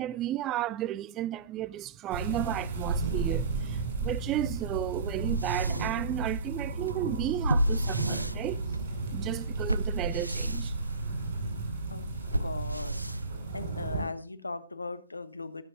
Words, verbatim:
that we are the reason that we are destroying our atmosphere, which is uh, very bad, and ultimately even we have to suffer, right? Just because of the weather change. uh, and uh, as you talked about uh, global